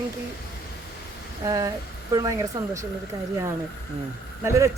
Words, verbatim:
എനിക്ക് ഇപ്പോഴും ഭയങ്കര സന്തോഷമുള്ളൊരു കാര്യമാണ്. നല്ലൊരു